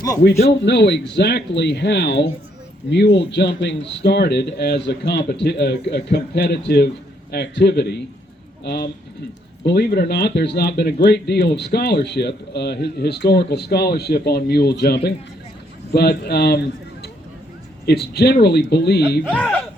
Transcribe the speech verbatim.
We don't know exactly how mule jumping started as a, competi a, a competitive activity. Um, believe it or not, there's not been a great deal of scholarship, uh, historical scholarship on mule jumping, but um, it's generally believed